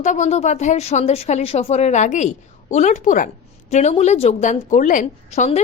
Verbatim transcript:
মমতা বন্দ্যোপাধ্যায়ের সন্দেশখালী সফরের আগেই উলটপুরাণ তৃণমূলে যোগদান করলেন সন্দেশ